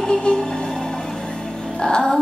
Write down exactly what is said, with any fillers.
I'll